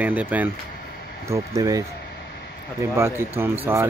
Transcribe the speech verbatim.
ਦੇ ਪੈਨ ਧੁੱਪ ਦੇ ਵਿੱਚ ਤੇ ਬਾਕੀ ਤੁਹਾਨੂੰ ਸਾਰੇ